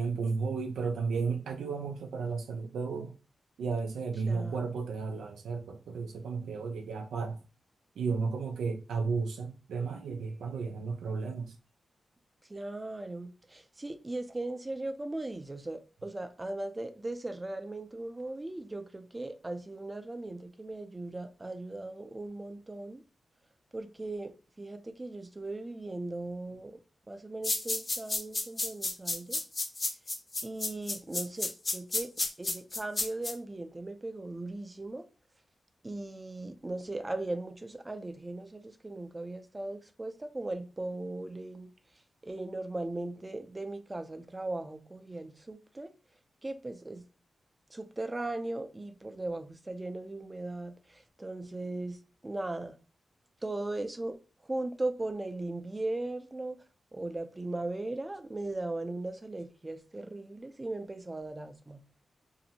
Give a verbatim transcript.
un hobby, pero también ayuda mucho para la salud de uno. Y a veces el mismo Claro. cuerpo te habla, a veces el cuerpo te dice como que, oye, ya para. Y uno como que abusa de más y ahí es cuando llegan los problemas. Claro. Sí, y es que en serio, como dices, o sea, o sea, además de, de ser realmente un hobby, yo creo que ha sido una herramienta que me ayuda, ha ayudado un montón, porque fíjate que yo estuve viviendo más o menos seis años en Buenos Aires y no sé, creo que ese cambio de ambiente me pegó durísimo y no sé, habían muchos alérgenos a los que nunca había estado expuesta, como el polen. Eh, normalmente de mi casa al trabajo cogía el subte, que pues es subterráneo y por debajo está lleno de humedad. Entonces, nada, todo eso junto con el invierno o la primavera me daban unas alergias terribles y me empezó a dar asma.